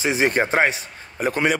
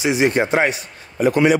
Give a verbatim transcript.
Vocês viram aqui atrás? Olha como ele é